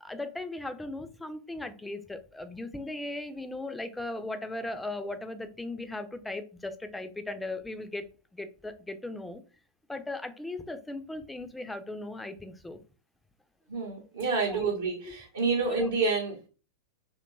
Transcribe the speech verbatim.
at that time we have to know something at least. Uh, using the AI we know like uh, whatever uh, whatever the thing we have to type, just to type it, and uh, we will get get the get to know. But uh, at least the simple things we have to know, I think so. Hmm. Yeah, I do agree. And you know, in the end,